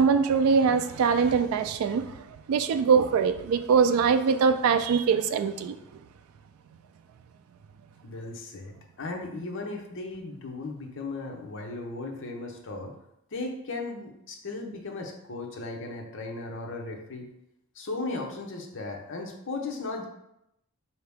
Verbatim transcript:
Someone truly has talent and passion, they should go for it because life without passion feels empty. Well said. And even if they don't become a wild world famous star, they can still become a coach, like an, a trainer or a referee. So many options is there, and sports is not